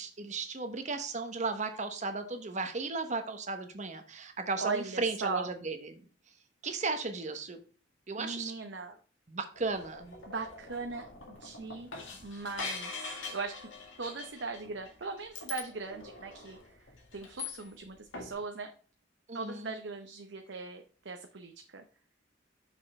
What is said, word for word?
Eles tinham obrigação de lavar a calçada todo dia, varrer e lavar a calçada de manhã, a calçada em Olha frente à loja só. dele. Que que você acha disso? Eu acho isso Menina, bacana. bacana demais. Eu acho que toda cidade grande, pelo menos cidade grande, né, que tem fluxo de muitas pessoas, né, toda Uhum. cidade grande devia ter ter essa política.